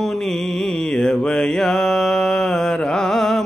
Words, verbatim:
मुनीयवया Ram